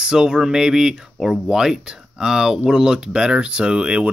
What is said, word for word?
silver maybe, or white uh, would have looked better. So it would